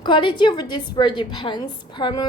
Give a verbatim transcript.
Quality of this word depends primarily